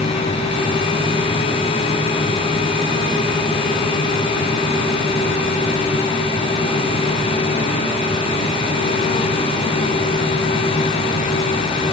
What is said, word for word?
(no speech)